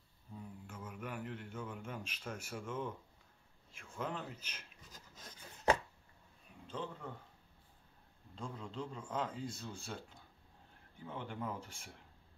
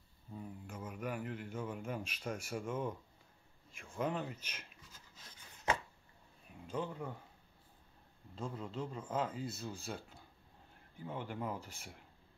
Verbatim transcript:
Dobar dan ljudi, dobar dan. Šta je sad ovo? Jovanović. Dobro. Dobro, dobro, a izuzetno. Ima ovdje malo da se